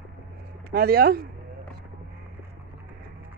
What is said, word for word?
Adiós.